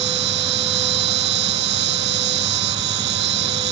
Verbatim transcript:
(no speech)